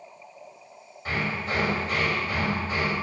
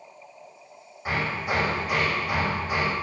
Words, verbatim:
(no speech)